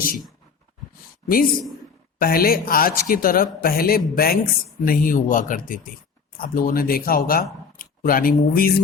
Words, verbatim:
Means पहले आज की तरह पहले बैंक्स नहीं हुआ करती थी। आप लोगों ने देखा होगा पुरानी मूवीज